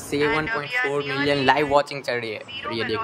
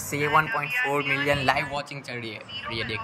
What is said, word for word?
seven point four million live watching चल रही है और ये देखो